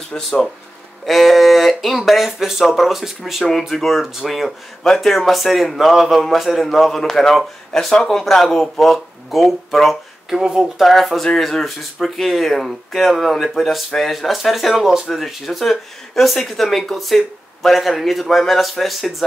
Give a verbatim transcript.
pessoal. É, em breve, pessoal, pra vocês que me chamam de gordinho, vai ter uma série nova, uma série nova no canal. É só comprar a GoPro, GoPro que eu vou voltar a fazer exercício, porque, não, depois das férias, nas férias você não gosta de fazer exercício. Eu sei, eu sei que também, quando você vai na academia e tudo mais, mas nas férias você desafia.